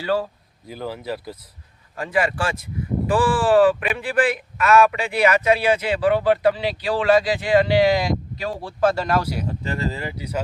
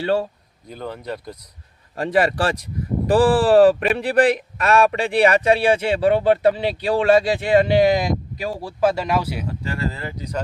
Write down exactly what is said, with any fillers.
જિલ્લો જિલ્લો અંજાર કચ્છ અંજાર કચ્છ તો પ્રેમજીભાઈ આ આપણે જે આચાર્ય છે બરોબર તમને કેવું લાગે છે અને કેવું ઉત્પાદન આવશે અત્યારે વેરાયટી